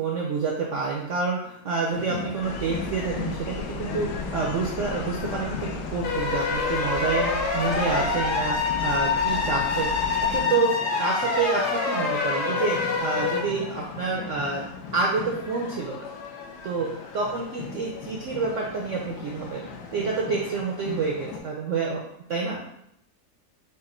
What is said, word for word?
মনে বোঝাতে পারেন, কারণ যদি আপনি কোনো টেক্সট দিয়ে থাকেন সেটা কিন্তু বুঝতে বুঝতে পারেন কিন্তু করতে যে আপনি কি মজার মুডে আছেন না কি চাচ্ছেন। কিন্তু তার সাথে আপনি কি মনে করেন যে যদি আপনার আগে তো ফোন ছিল তো তখন কি যে চিঠির ব্যাপারটা নিয়ে আপনি কি ভাবেন? এটা তো টেক্সটের মতোই হয়ে গেছে হয়ে তাই না?